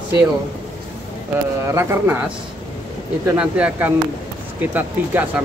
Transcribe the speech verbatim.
Hasil uh, Rakernas itu nanti akan sekitar tiga sampai